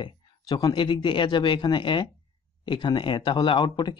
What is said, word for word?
যখন এদিক দিয়ে এ যাবে এখানে এ এখানে এ, তাহলে আউটপুটে